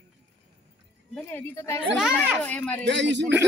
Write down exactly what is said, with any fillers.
Dali, dito tayo sa eh, Marie.